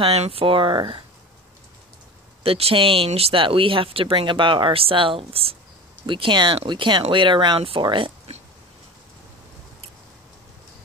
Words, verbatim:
time for the change that we have to bring about ourselves. We can't we can't wait around for it.